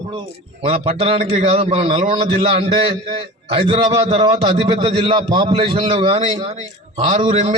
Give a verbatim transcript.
మన పట్టణానికి కాదు, మన నల్గొండ జిల్లా అంటే హైదరాబాద్ తర్వాత అతిపెద్ద జిల్లా. పాపులేషన్ లో కానీ ఆరుగురు